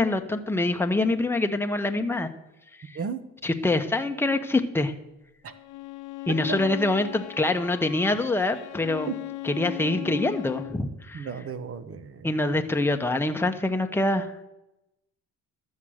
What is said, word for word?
los tontos me dijo a mí y a mi prima que tenemos la misma edad. ¿Ya? Si ustedes saben que no existe. Y nosotros en ese momento, claro, uno tenía dudas, pero quería seguir creyendo. No, debo... Y nos destruyó toda la infancia que nos quedaba.